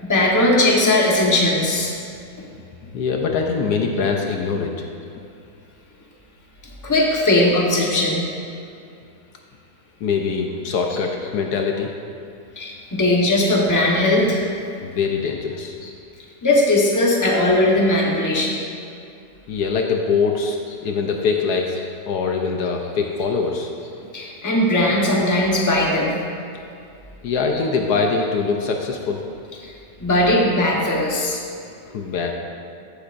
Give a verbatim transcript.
Background checks are essentials. Yeah, but I think many brands ignore it. Quick fame obsession. Maybe shortcut mentality. Dangerous for brand health. Very dangerous. Let's discuss algorithm manipulation. Yeah, like the bots, even the fake likes, or even the fake followers. And brands sometimes buy them. Yeah, I think they buy them to look successful. But it backfires. Bad.